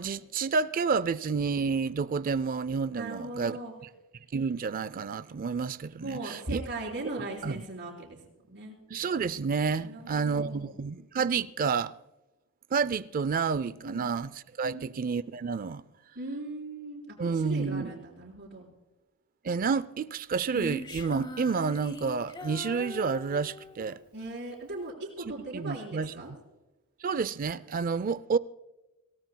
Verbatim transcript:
実地だけは別にどこでも日本でなるも外国でほど。できるんじゃないかなと思いますけどね。もう世界でのライセンスなわけですもんね。そうですね。なるほあの、ど。パディか、パディとナウイかな、世界的に有名なのは。うーん。あ、う種類があるんん。だ。なるほど。え、なん、いくつか種類、今、今なんかに種類以上あるらしくて、えー、でも一個取ってればいいんですか？そうですね。あの、もう